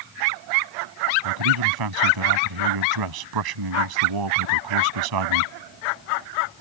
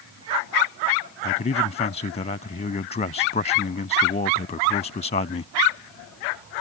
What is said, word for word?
I could even fancy that I could hear your dress brushing against the wallpaper close beside me.